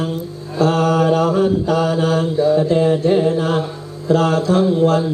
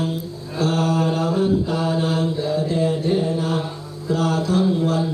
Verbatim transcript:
อารหันตานังเตเทนะราคังวัน